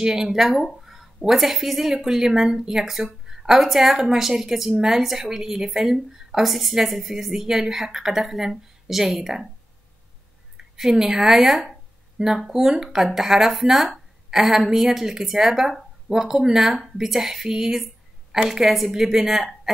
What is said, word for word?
له وتحفيز لكل من يكتب أو التعاقد مع شركة ما لتحويله لفيلم أو سلسلة تلفزيونية ليحقق دخلا جيدا. في النهاية نكون قد عرفنا أهمية الكتابة وقمنا بتحفيز الكاتب لبناء